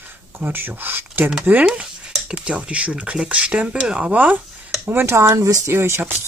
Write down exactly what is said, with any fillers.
Kann man natürlich auch stempeln. Gibt ja auch die schönen Klecksstempel, aber momentan wisst ihr, ich habe es